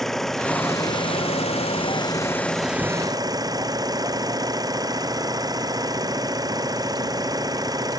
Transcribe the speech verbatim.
(no speech)